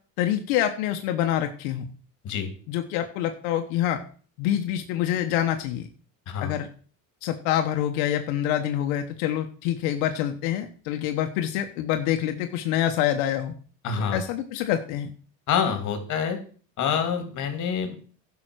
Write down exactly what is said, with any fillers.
तरीके आपने उसमें बना रखे हों, जी। जो कि आपको लगता हो कि हाँ, बीच-बीच में मुझे जाना चाहिए। हाँ, अगर सप्ताह भर हो गया या पंद्रह दिन हो गए तो चलो ठीक है, एक बार चलते हैं, चल के एक बार फिर से एक बार देख लेते हैं, कुछ नया शायद आया हो। तो हाँ। ऐसा भी कुछ करते हैं? हाँ, होता है। अ, मैंने